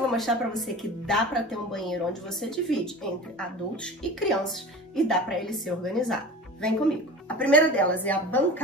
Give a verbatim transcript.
Vou mostrar pra você que dá pra ter um banheiro onde você divide entre adultos e crianças e dá pra ele ser organizado. Vem comigo. A primeira delas é a bancada.